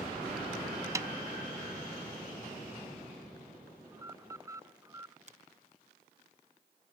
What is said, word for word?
(no speech)